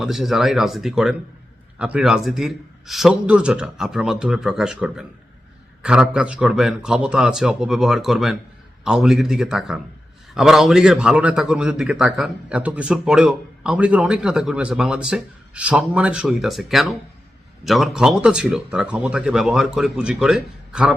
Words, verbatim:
বাংলাদেশে যারাই রাজনীতি করেন, আপনি রাজনীতির সৌন্দর্যটা আপনার মাধ্যমে প্রকাশ করবেন। খারাপ কাজ করবেন, ক্ষমতা আছে অপব্যবহার করবেন, আওয়ামী লীগের দিকে তাকান। আবার আওয়ামী লীগের ভালো নেতাকর্মীদের দিকে তাকান। এত কিছুর পরেও আওয়ামী লীগের অনেক নেতাকর্মী আছে বাংলাদেশে সম্মানের সহিত আছে। কেন? যখন ক্ষমতা ছিল তারা ক্ষমতাকে ব্যবহার করে পুঁজি করে খারাপ